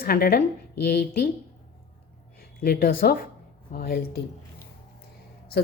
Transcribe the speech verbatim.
one hundred eighty liters of oil tin.